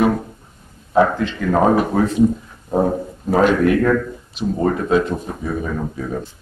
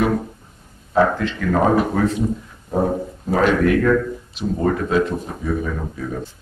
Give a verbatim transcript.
praktisch genau überprüfen, neue Wege zum Wohl der Betroffenen Bürgerinnen und Bürger.